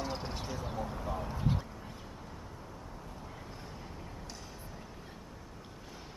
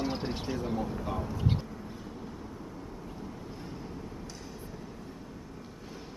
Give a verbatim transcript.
Uma tristeza mortal.